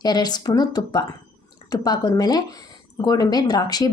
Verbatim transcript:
ಎರಡು ಸ್ಪೂನು ತುಪ್ಪ ತುಪ್ಪ ಹಾಕಿದ್ಮೇಲೆ ಗೋಡಂಬಿ ದ್ರಾಕ್ಷಿ